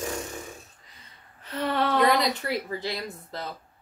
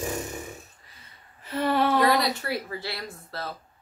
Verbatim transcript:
You're in a treat for James, though.